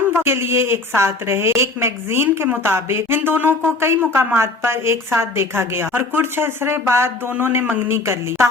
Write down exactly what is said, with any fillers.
वक्त के लिए एक साथ रहे। एक मैगजीन के मुताबिक इन दोनों को कई मुकामात पर एक साथ देखा गया और कुछ अर्से बाद दोनों ने मंगनी कर ली।